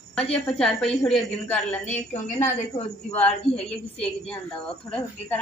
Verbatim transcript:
जी आप चार पाइए थोड़ी अगे कर लें क्योंकि ना देखो दीवार जी है कि सेक जिहा आंदा वा थोड़ा अगे कर